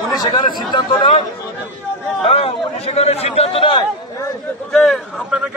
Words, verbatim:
উনি সেখানে সিদ্ধান্ত নেন, হ্যাঁ উনি সেখানে সিদ্ধান্ত নেয় যে আপনাদেরকে